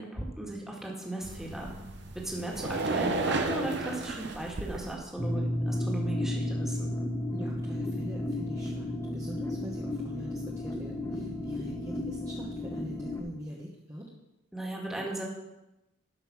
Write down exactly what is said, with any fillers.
entpuppten sich oft als Messfehler. Willst du mehr zu aktuellen Debatten oder klassischen Beispielen aus der Astronomie, Astronomiegeschichte wissen? Ja, aktuelle Fälle finde ich spannend, besonders weil sie oft online diskutiert werden. Wie reagiert die Wissenschaft, wenn eine Entdeckung widerlegt wird? Naja, wird eine Sen